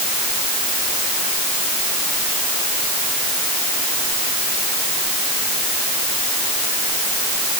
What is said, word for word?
(no speech)